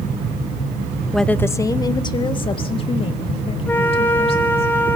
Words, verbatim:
Whether the same immaterial substance remain.